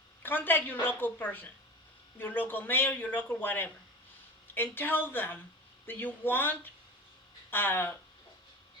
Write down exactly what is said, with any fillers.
contact your local person, your local mayor, your local whatever, and tell them that you want uh,